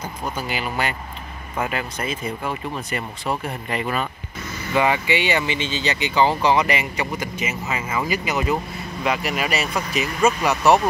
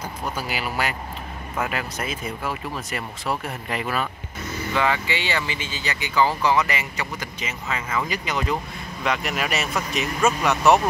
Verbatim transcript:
của Tân An Long An. Và đây con sẽ giới thiệu các cô chú mình xem một số cái hình cây của nó. Và cái mini Yazaki con của con nó đang trong cái tình trạng hoàn hảo nhất nha cô chú. Và cái này nó đang phát triển rất là tốt luôn.